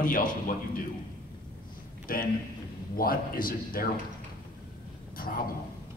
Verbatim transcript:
else with what you do, then what is it their problem?